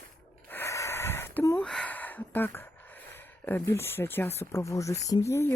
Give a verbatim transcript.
Тому так більше часу проводжу з сім'єю.